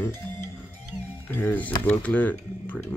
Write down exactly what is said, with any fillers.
Here's the booklet, pretty